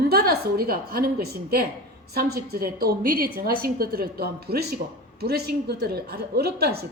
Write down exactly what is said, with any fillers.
받아서 우리가 가는 것인데 삼십 절에 또 미리 정하신 그들을 또한 부르시고 부르신 그들을 어렵다는 식으로